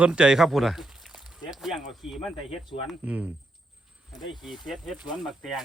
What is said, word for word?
สนใจครับพูดนะเฮ็ดเลี้ยงเอาขี่มันแต่เฮ็ดสวนอืมได้ขี่เฮ็ดเฮ็ดสวนบักแตง